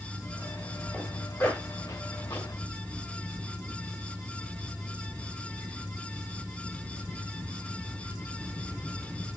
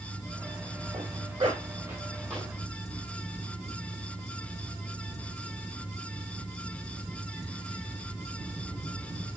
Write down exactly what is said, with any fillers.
(no speech)